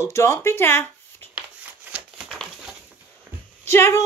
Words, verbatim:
Don't be daft. Gerald